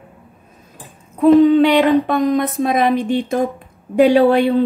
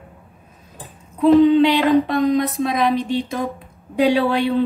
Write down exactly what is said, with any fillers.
Kung meron pang mas marami dito, dalawa yung